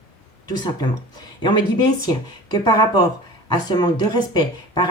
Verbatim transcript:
tout simplement. Et on me dit bien ici hein, que par rapport à ce manque de respect, par